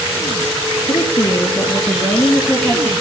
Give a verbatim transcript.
It appears that with the rain which has had